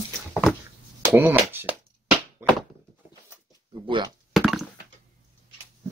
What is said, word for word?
고무망치. 이거 뭐야?